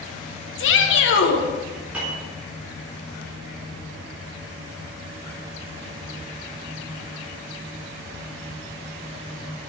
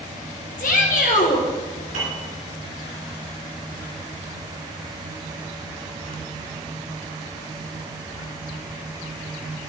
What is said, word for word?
Damn you!